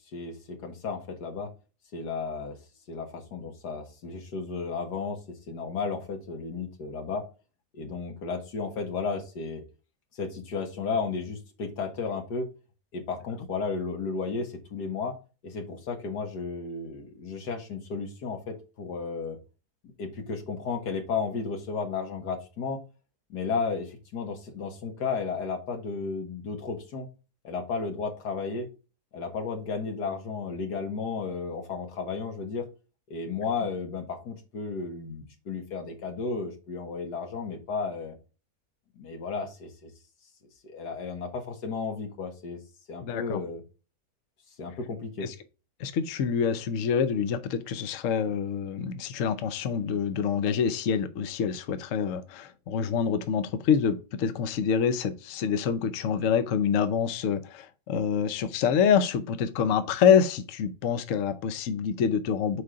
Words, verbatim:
C'est c'est comme ça, en fait, là-bas. C'est la c'est la façon dont ça les choses, heu, avancent et c'est normal, en fait, heu, limite, heu, là-bas et donc là-dessus, en fait, voilà, c'est cette situation-là, on est juste spectateur un peu et par contre, D'accord. voilà, le lo le loyer, c'est tous les mois et c'est pour ça que moi, je je cherche une solution, en fait, pour, heu et puis que je comprends qu'elle ait pas envie de recevoir de l'argent gratuitement. Mais là, effectivement, dans ce dans son cas, elle a elle a pas de d'autre option. Elle a pas le droit de travailler. Elle a pas le droit de gagner de l'argent légalement, heu, enfin en travaillant, je veux dire et moi, D'accord. heu, ben, par contre, je peux je peux lui faire des cadeaux, heu, je peux lui envoyer de l'argent, mais pas, heu, mais voilà, c'est c'est c'est c'est elle a elle en a pas forcément envie, quoi. C'est c'est un peu, D'accord. heu, c'est un peu compliqué. Est-ce que est-ce que tu lui as suggéré de lui dire peut-être que ce serait, hem, si tu as l'intention de de l'engager et si elle aussi elle souhaiterait, heu, rejoindre ton entreprise, de peut-être considérer cette c'est des sommes que tu enverrais comme une avance, heu heu, sur salaire, sur peut-être comme un prêt si tu penses qu'elle a la possibilité de te rembour